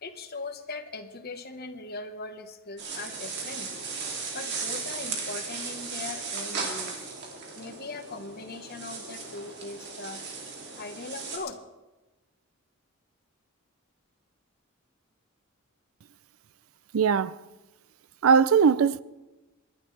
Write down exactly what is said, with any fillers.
It shows that education and real world skills are different, but both are important in their own ways. Maybe a combination of the two is the ideal approach. Yeah. I also noticed